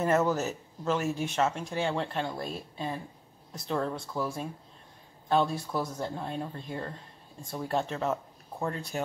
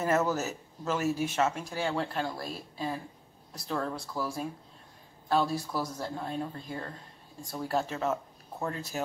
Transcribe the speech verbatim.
been able to really do shopping today. I went kind of late and the store was closing. Aldi's closes at nine over here, and so we got there about quarter till.